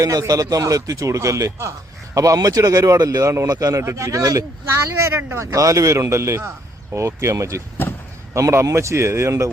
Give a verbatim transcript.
എന്ന സ്ഥലത്ത് നമ്മൾ എത്തിച്ചു കൊടുക്കല്ലേ? അപ്പൊ അമ്മച്ചിയുടെ കരുവാടല്ലേ അതാണ് ഉണക്കാനായിട്ട് ഇട്ടിരിക്കുന്നല്ലേ? നാല് പേരുണ്ടല്ലേ? ഓക്കെ അമ്മച്ചി, നമ്മുടെ അമ്മച്ചിയെ